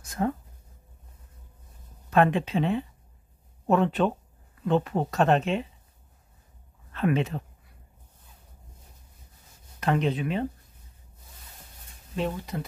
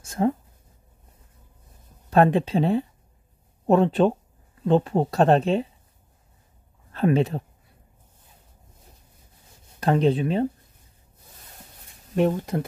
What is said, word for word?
그래서 반대편에 오른쪽 로프 가닥에 한 매듭 당겨주면 매우 튼튼합니다.